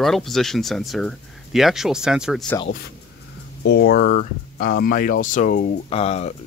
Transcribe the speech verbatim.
throttle position sensor, the actual sensor itself, or uh, might also uh,